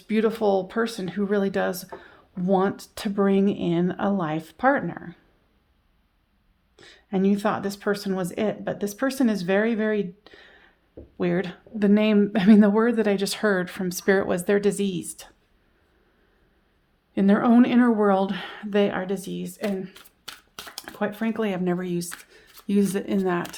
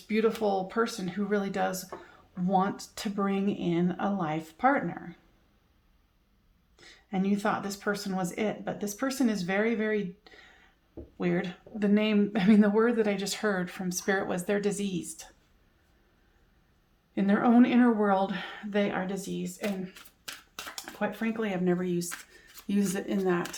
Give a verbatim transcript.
beautiful person who really does want to bring in a life partner. And you thought this person was it, but this person is very, very weird. The name, I mean, the word that I just heard from Spirit was they're diseased. In their own inner world, they are diseased. And quite frankly, I've never used, used it in that